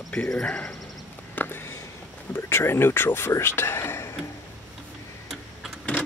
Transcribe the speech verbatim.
Up here. Better try neutral first.